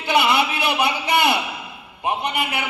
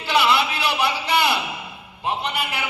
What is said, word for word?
హామీలో భాగంగా భవన నిర్మాణ